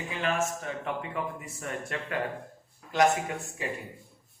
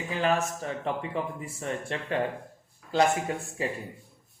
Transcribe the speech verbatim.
Second last uh, topic of this uh, chapter, classical scattering.